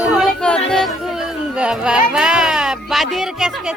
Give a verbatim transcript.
বাবা বাদির কাছে